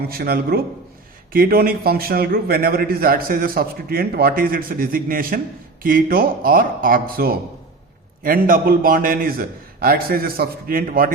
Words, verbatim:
functional group. Ketonic functional group, whenever it is acts as a substituent, what is its designation? Keto or oxo. N double bond N is acts as a substituent, what